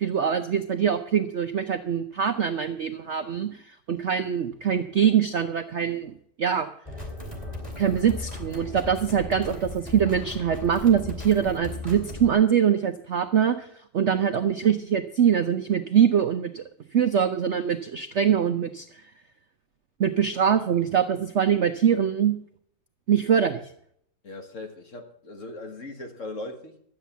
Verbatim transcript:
wie du also wie es bei dir auch klingt, so ich möchte halt einen Partner in meinem Leben haben und keinen kein Gegenstand oder kein, ja, kein Besitztum. Und ich glaube, das ist halt ganz oft das, was viele Menschen halt machen, dass sie Tiere dann als Besitztum ansehen und nicht als Partner und dann halt auch nicht richtig erziehen. Also nicht mit Liebe und mit Fürsorge, sondern mit Strenge und mit, mit Bestrafung. Ich glaube, das ist vor allen Dingen bei Tieren nicht förderlich. Ja, safe. Ich habe, also, also sie ist jetzt gerade läufig.